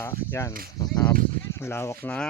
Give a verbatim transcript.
Yan, lawak na